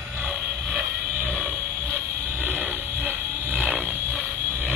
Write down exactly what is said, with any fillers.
(no speech)